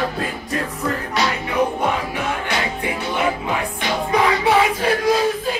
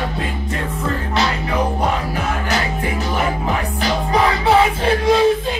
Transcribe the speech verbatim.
A bit different, I know I'm not acting like myself. My mind's been losing.